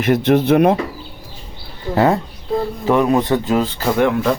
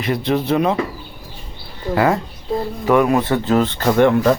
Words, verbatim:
কিসের জুস জন্য? হ্যাঁ তরমুজের জুস খাবে আমরা।